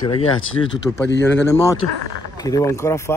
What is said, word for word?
Ragazzi, lì è tutto il padiglione delle moto che devo ancora fare.